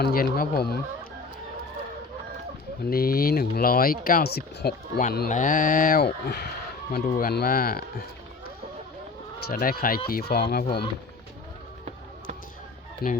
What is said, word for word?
ตอนเย็นครับผมวันนี้หนึ่งร้อยเก้าสิบหกวันแล้วมาดูกันว่าจะได้ไข่กี่ฟองครับผมหนึ่ง